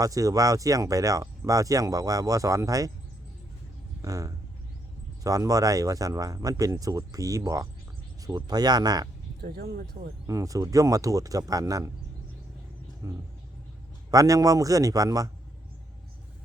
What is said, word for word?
เอาสื่อบ่าวเชี่ยงไปแล้วบ่าวเชี่ยงบอกว่าบ่สอนไผอ่าสอนบ่ได้ว่าซั่นว่ามันเป็นสูตรผีบอกสูตรพญานาคสูตรยมทูตอืมสูตรยมทูตกับปานนั่นอืมฝันยังบ่เมื่อคืนนี่ฝันบ่